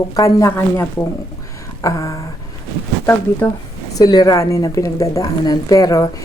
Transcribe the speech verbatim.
Kanya-kanya pong uh, tawag dito, suliranin na pinagdadaanan. Pero